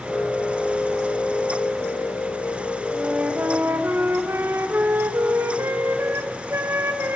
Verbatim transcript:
(no speech)